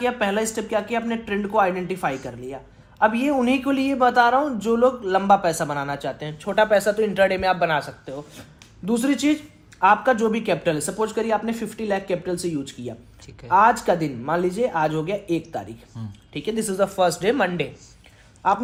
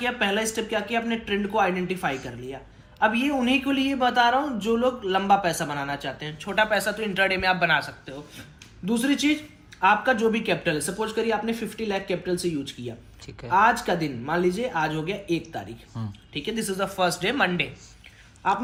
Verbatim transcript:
किया, पहला स्टेप क्या किया, अपने ट्रेंड को आइडेंटिफाई कर लिया। अब ये उन्हीं के लिए बता रहा हूँ जो लोग लंबा पैसा बनाना चाहते हैं। छोटा पैसा तो इंट्राडे में आप बना सकते हो। दूसरी चीज, आपका जो भी कैपिटल है, सपोज करिए आपने पचास लाख कैपिटल से यूज किया, ठीक है। आज का दिन मान लीजिए आज हो गया एक तारीख, ठीक है, this is the first day Monday.